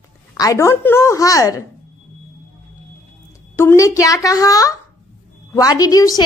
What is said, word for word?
I don't know her. तुमने क्या कहा? What did you say?